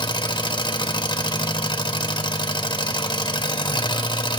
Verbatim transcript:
(no speech)